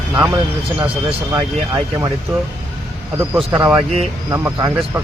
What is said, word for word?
ನಾಮನಿರ್ದೇಶನ ಸದಸ್ಯರನ್ನಾಗಿ ಆಯ್ಕೆ ಮಾಡಿತ್ತು. ಅದಕ್ಕೋಸ್ಕರವಾಗಿ ನಮ್ಮ ಕಾಂಗ್ರೆಸ್ ಪಕ್ಷ